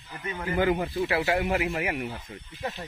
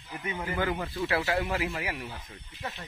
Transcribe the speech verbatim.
Itu mari umar uta uta umar imarian umar. Kita